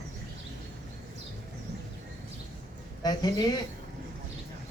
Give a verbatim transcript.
แต่ทีนี้